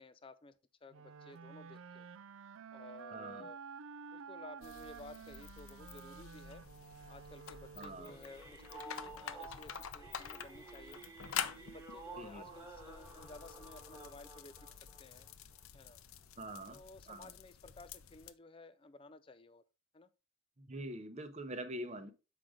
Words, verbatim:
हैं, साथ में शिक्षक, बच्चे दोनों देखते हैं। और हाँ। बिल्कुल आपने जो ये बात कही तो बहुत ज़रूरी भी है। आजकल के बच्चे जो हाँ। है उसको भी अ, ऐसी-ऐसी फ़ि फ़िल्में बननी चाहिए क्योंकि बच्चे जो है हुँ। आजकल स ज़्यादा समय अपना मोबाइल पे व्यतीत करते हैं, है ना? हाँ, तो हाँ। समाज में इस प्रकार से फ़िल्में जो है अ, बनाना चाहिए और, है ना? जी, बिल्कुल मेरा भी यही मानना